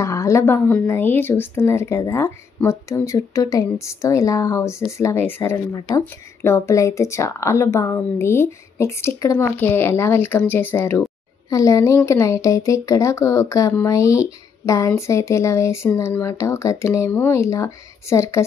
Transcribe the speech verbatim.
చాలా బాగున్నాయి, చూస్తున్నారు కదా. మొత్తం చుట్టూ టెంట్స్తో ఇలా హౌసెస్లా వేశారనమాట. లోపలైతే చాలా బాగుంది. నెక్స్ట్ ఇక్కడ మాకు ఎలా వెల్కమ్ చేశారు. అలానే ఇంకా నైట్ అయితే ఇక్కడ ఒక అమ్మాయి డాన్స్ అయితే ఇలా వేసిందనమాట. ఒక అతనేమో ఇలా సర్కస్